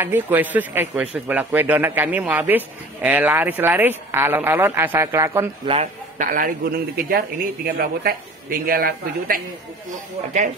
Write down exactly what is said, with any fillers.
Lagi kue sus, eh kue sus bola kue donat kami mau habis, eh, laris-laris, alon-alon asal kelakon, la, tak lari gunung dikejar. Ini tinggal berapa teh? Tinggal tujuh teh. Oke. Okay?